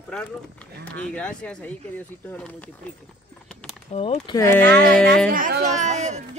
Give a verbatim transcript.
comprarlo y gracias ahí que Diosito se lo multiplique. Ok. Gracias.